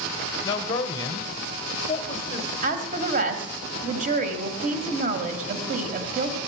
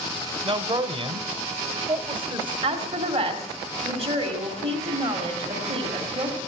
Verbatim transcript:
Now, Guardian, what was this? As for the rest, the jury will please acknowledge the plea of guilty